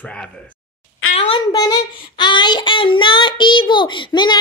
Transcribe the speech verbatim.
Travis. Alan Bennett, I am not evil. Man,